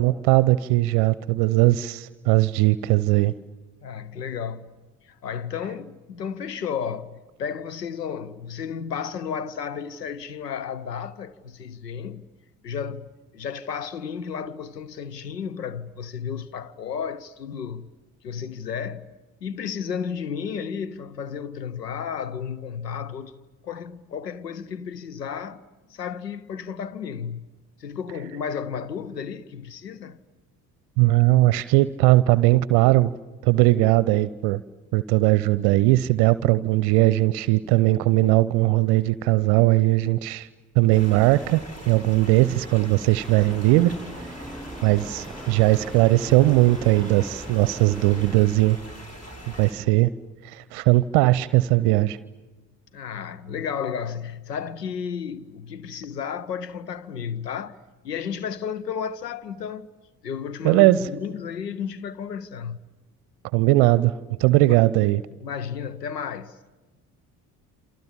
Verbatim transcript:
Anotado aqui já todas as, as dicas aí. Ah, que legal. Ó, então, então fechou. Ó. Pego vocês, ó, você me passa no WhatsApp ali certinho a, a data que vocês vêm. Eu já, já te passo o link lá do Costão do Santinho para você ver os pacotes, tudo que você quiser. E precisando de mim ali, fa- fazer o translado, um contato, outro, qualquer, qualquer coisa que precisar, sabe que pode contar comigo. Você ficou com mais alguma dúvida ali que precisa? Não, acho que tá, tá bem claro. Muito obrigado aí por, por toda a ajuda aí. Se der para algum dia a gente ir também combinar algum rolê de casal, aí a gente também marca em algum desses quando vocês estiverem livres. Mas já esclareceu muito aí das nossas dúvidas e vai ser fantástica essa viagem. Ah, legal, legal. Sabe que o que precisar pode contar comigo, tá? E a gente vai se falando pelo WhatsApp, então. Eu vou te mandando os Beleza, links aí e a gente vai conversando. combinado. Muito obrigado aí. Imagina, até mais.